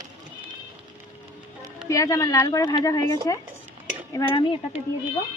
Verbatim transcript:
পেঁয়াজ আমার লাল করে ভাজা হয়ে গেছে, এবার আমি এটাতে দিয়ে দিব